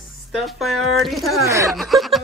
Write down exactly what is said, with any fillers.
Stuff I already had.